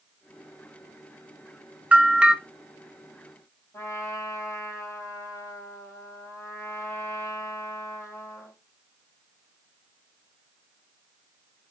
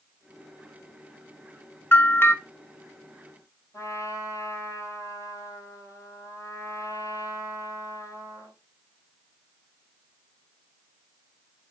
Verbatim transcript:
(no speech)